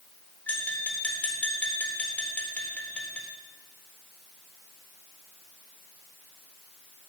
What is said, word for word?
(no speech)